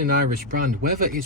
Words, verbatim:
an Irish brand, whether it's